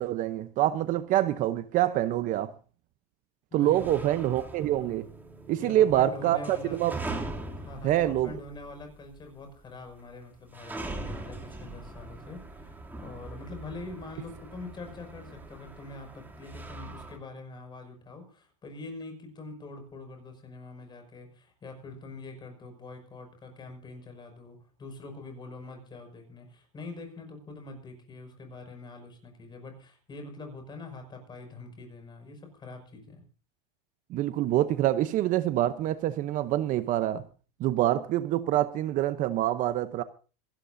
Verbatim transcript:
हो जाएंगे। तो आप मतलब क्या दिखाओगे, क्या पहनोगे आप, तो लोग ऑफेंड होके ही होंगे। इसीलिए भारत का अच्छा ऑफेंड सिनेमा हाँ हाँ है। लोग ऑफेंड होने वाला कल्चर बहुत ख़राब है हमारे मतलब भारत में पिछले दस सालों से। और मतलब भले ही मान लो तो तुम चर्चा कर सकते हो, अगर तुम्हें आपत्ति है तो तुम उसके बारे में आवाज़ उठाओ, पर ये नहीं कि तुम तोड़ फोड़ कर दो सिनेमा में जाके, या फिर तुम ये कर दो बॉयकॉट का कैंपेन चला दो, दूसरों को भी बोलो मत जाओ देखने, नहीं देखने तो खुद मत देखिए, उसके बारे में आलोचना कीजिए। बट ये मतलब होता है ना हाथापाई धमकी देना, ये सब खराब चीज़ें हैं। बिल्कुल बहुत ही खराब। इसी वजह से भारत में अच्छा सिनेमा बन नहीं पा रहा। जो भारत के जो प्राचीन ग्रंथ है, महाभारत,